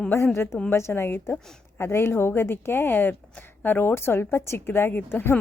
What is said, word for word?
ತುಂಬ ಅಂದರೆ ತುಂಬ ಚೆನ್ನಾಗಿತ್ತು. ಆದರೆ ಇಲ್ಲಿ ಹೋಗೋದಕ್ಕೆ ರೋಡ್ ಸ್ವಲ್ಪ ಚಿಕ್ಕದಾಗಿತ್ತು. ನಮ್ಮ